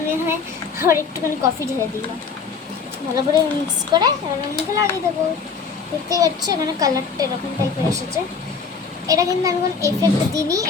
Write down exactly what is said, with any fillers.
আমি এখানে আবার একটুখানি কফি ঢেলে দিলাম, ভালো করে মিক্স করে এবার মুখে লাগিয়ে দেবো। দেখতেই পাচ্ছ এখানে কালারটা এরকম টাইপের এসেছে। এটা কিন্তু আমি কোনো এফেক্ট দিইনি,